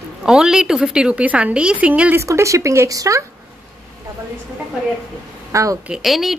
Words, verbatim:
Only two fifty rupees అండి. Single తీసుకుంటే shipping extra, double తీసుకుంటే కొరియర్ ఫ్రీ. Okay, any